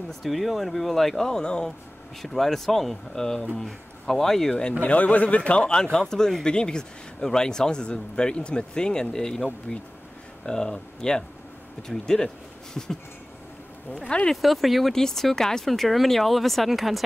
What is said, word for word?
in the studio, and we were like, oh no, we should write a song. Um, how are you? And you know, it was a bit uncomfortable in the beginning because uh, writing songs is a very intimate thing, and uh, you know, we, uh, yeah, but we did it. How did it feel for you with these two guys from Germany all of a sudden contacting